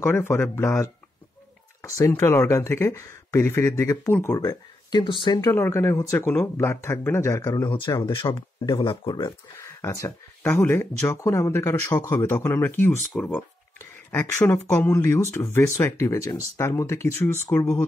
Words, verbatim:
করে, ফলে blood central organ থেকে পেরিফেরির দিকে পুল করবে, কিন্তু সেন্ট্রাল অর্গানে হচ্ছে কোনো ব্লাড থাকবে না, যার কারণে হচ্ছে আমাদের সব ডেভেলপ করবে। আচ্ছা, তাহলে যখন আমাদের কারো শক হবে তখন আমরা কি ইউজ করব? Action of commonly used ভেসো active agents, তার মধ্যে কিছু ইউজ করব